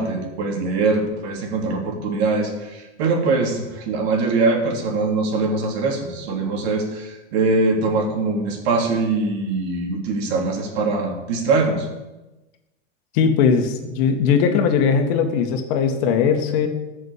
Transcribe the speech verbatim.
tú puedes leer, puedes encontrar oportunidades, pero pues la mayoría de personas no solemos hacer eso, solemos es, eh, tomar como un espacio y utilizarlas es para distraernos. Sí, pues yo, yo diría que la mayoría de gente lo utiliza es para distraerse.